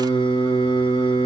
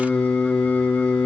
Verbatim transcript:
(no speech)